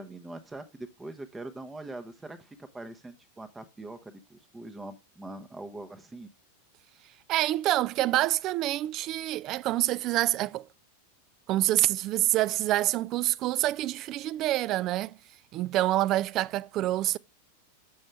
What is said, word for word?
para mim no WhatsApp, depois eu quero dar uma olhada. Será que fica parecendo tipo uma tapioca de cuscuz, uma, uma, algo assim? É, então, porque é basicamente é como se você fizesse, é co- como se você fizesse fizesse um cuscuz aqui de frigideira, né? Então ela vai ficar com a crosta.